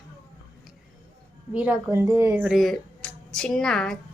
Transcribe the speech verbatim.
வீராவுக்கு வந்து ஒரு சின்ன